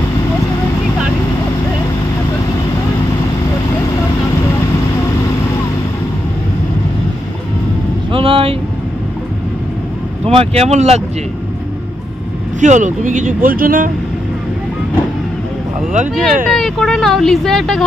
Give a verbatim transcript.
শোনাই, তোমার কেমন লাগছে? কি হলো, তুমি কিছু বলছো না? ভালো লাগছে? এটা করে নাও লিজে একটা